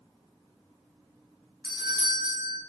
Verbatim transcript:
(no speech)